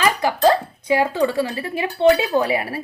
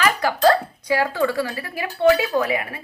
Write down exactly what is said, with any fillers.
കാൽ കപ്പ് ചേർത്ത് കൊടുക്കുന്നുണ്ട്. ഇതിങ്ങനെ പൊടി പോലെയാണ്.